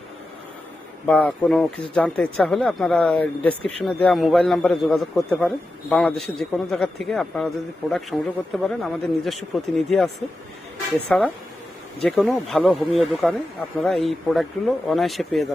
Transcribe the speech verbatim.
বা কোনো কিছু জানতে ইচ্ছা হলে আপনারা ডেসক্রিপশনে দেওয়া মোবাইল নাম্বারে যোগাযোগ করতে পারেন। বাংলাদেশের যে কোনো জায়গা থেকে আপনারা যদি প্রোডাক্ট সংগ্রহ করতে পারেন, আমাদের নিজস্ব প্রতিনিধি আছে। এছাড়া যে কোনো ভালো হোমিও দোকানে আপনারা এই প্রোডাক্টগুলো অনায়াসে পেয়ে যাবেন।